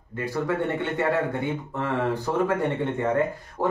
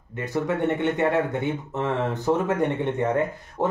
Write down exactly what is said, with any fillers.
डेढ़ सौ रुपये देने के लिए तैयार है, गरीब सौ रुपये देने के लिए तैयार है। और